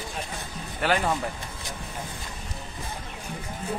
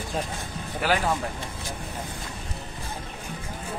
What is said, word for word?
चलाइन हम भाई।